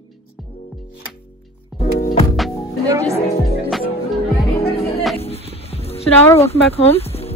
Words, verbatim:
So now we're walking back home.